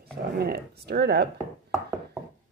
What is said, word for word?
So I'm going to stir it up.